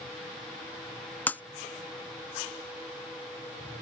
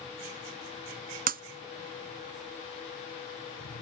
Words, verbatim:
(no speech)